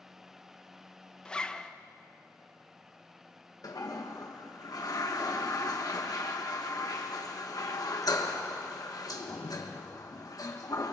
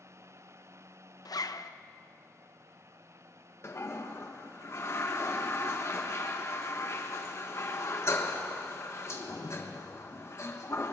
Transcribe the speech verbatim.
(no speech)